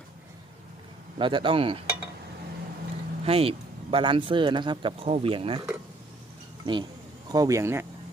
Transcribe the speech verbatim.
เราจะต้องให้บาลานเซอร์นะครับกับข้อเหวี่ยงนะนี่ข้อเหวี่ยงเนี่ย